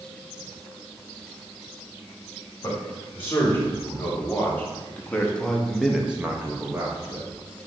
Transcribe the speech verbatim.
Uh, the surgeon held the watch. Declares five minutes not to have elapsed then.